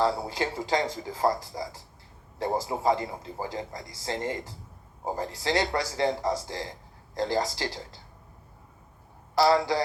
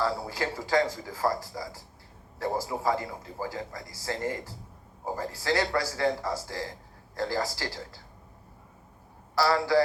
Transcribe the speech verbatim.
And we came to terms with the fact that there was no padding of the budget by the Senate or by the Senate President, as they earlier stated. And uh,